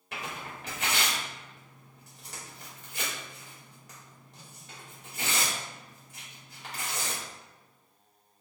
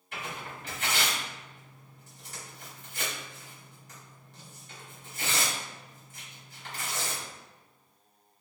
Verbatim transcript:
(no speech)